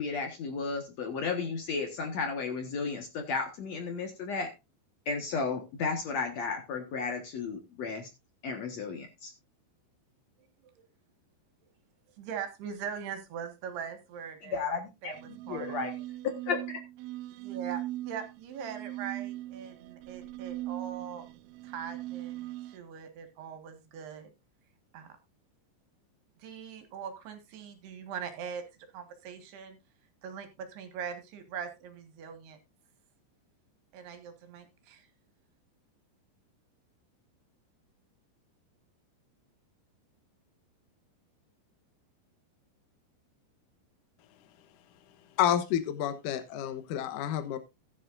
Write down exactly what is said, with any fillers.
it actually was, but whatever you said, some kind of way, resilience stuck out to me in the midst of that. And so that's what I got for gratitude, rest, and resilience. Yes, resilience was the last word. Yeah, I think that was part of right. yeah, yeah, you had it right, and it, it all tied into it. It all was good. Uh, Dee or Quincy, do you want to add to the conversation the link between gratitude, rest, and resilience? And I yield the mic. I'll speak about that um, because I, I have my